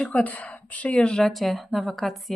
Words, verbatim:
Na przykład przyjeżdżacie na wakacje